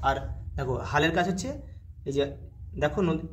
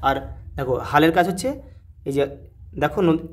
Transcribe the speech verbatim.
আর দেখো হালের কাজ হচ্ছে এই যে দেখো